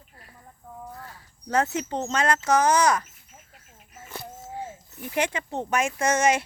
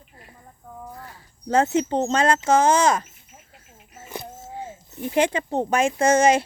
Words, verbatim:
แล้วสิปลูกมะละกออีเพชรจะปลูกใบเตย